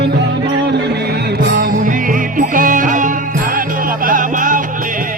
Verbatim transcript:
Mauli Tukaram